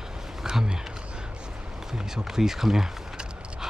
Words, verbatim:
Come here. Please, oh please, come here.